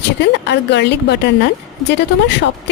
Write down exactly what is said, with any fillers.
chicken আর garlic butter নান, যেটা তোমার সব